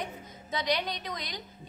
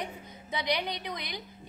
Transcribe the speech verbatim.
The relative will